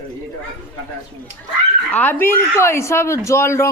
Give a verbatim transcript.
আবির কই সব জল রং